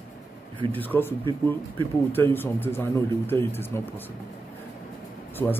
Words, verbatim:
If you discuss with people, people will tell you some things. I know they will tell you it is not possible. So as